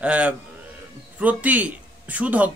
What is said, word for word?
প্রতিশোধক